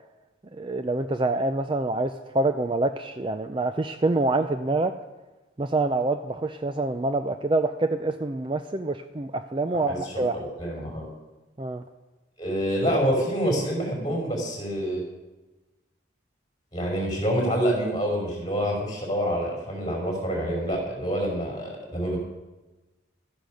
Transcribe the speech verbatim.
لو انت زهقان مثلا وعايز تتفرج ومالكش يعني ما فيش فيلم معين في دماغك، مثلا اوقات بخش مثلا لما انا ابقى كده اروح كاتب اسم الممثل واشوف افلامه عايز واعيش اشوف له واحد. افلام اه. اه. إيه، لا هو في ممثلين بحبهم بس آه، يعني مش اللي هو متعلق بيهم قوي، مش اللي هو هخش ادور على الافلام اللي عمال اتفرج عليهم، لا اللي هو لما لما